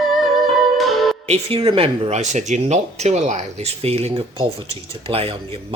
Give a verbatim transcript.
If you remember, I said you're not to allow this feeling of poverty to play on your mind.